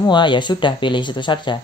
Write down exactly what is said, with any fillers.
semua, ya sudah pilih situ saja.